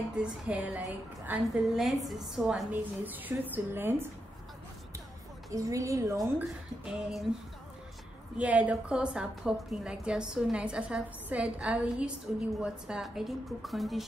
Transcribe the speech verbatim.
this hair, like, and the length is so amazing. It's true to length. It's really long, and yeah, the curls are popping, like they're so nice. As I've said, I used only water. I didn't put conditioner.